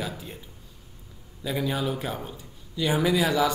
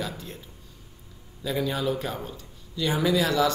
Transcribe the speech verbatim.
आती है। लेकिन यहाँ लोग क्या बोलते हैं जी, हमें हज़ार